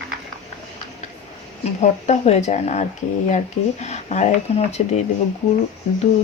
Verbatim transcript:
ভর্তা হয়ে যায় না আর কি, এই আর কি। আর এখন হচ্ছে দিয়ে দেবো গুড় দুধ